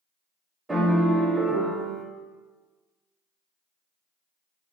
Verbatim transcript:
(no speech)